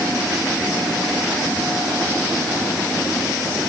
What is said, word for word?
(no speech)